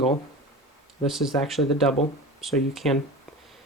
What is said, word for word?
single. This is actually the double, so you can